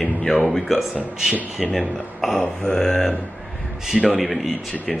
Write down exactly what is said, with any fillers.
And yo, we got some chicken in the oven. She don't even eat chicken.